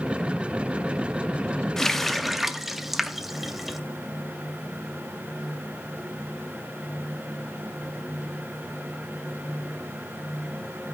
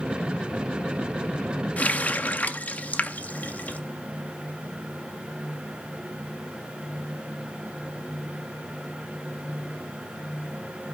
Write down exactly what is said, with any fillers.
(no speech)